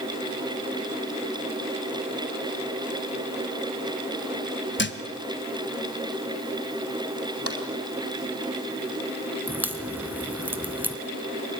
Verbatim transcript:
(no speech)